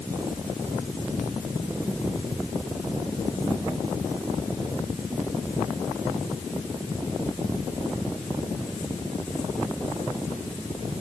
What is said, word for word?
(no speech)